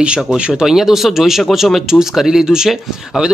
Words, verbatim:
શકો છો। તો અહીંયા દોસ્તો જોઈ શકો છો મેં ચૂઝ કરી લીધું છે। હવે